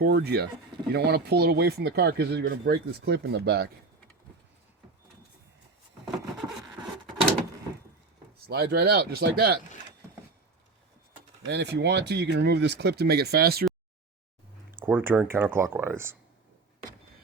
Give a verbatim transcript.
towards you. You don't want to pull it away from the car because you're going to break this clip in the back. Slides right out just like that. And if you want to, you can remove this clip to make it faster. Quarter turn counterclockwise.